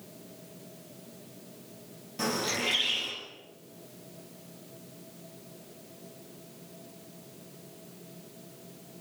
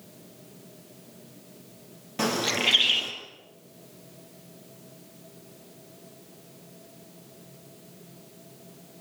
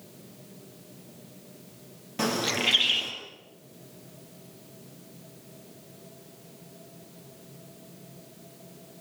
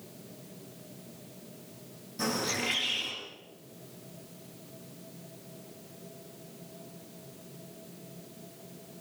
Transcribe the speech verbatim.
(no speech)